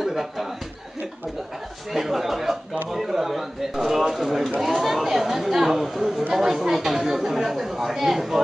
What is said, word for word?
だった。